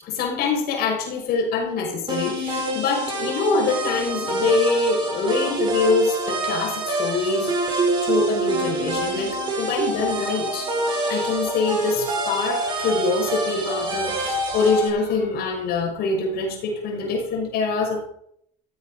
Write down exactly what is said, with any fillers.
Sometimes they actually feel unnecessary, but you know, other times they reintroduce the classic stories to a new generation. Like when done right, I can say this spark curiosity about the original film and uh, creative bridge between the different eras of